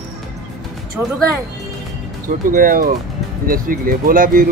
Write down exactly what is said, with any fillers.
छोटू का है? छोटू गया वो तेजस्वी के लिए, बोला भी